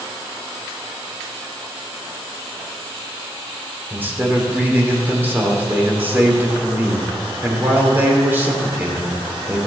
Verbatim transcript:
Instead of greeting it themselves, they had saved it for me, and while they reciprocated, they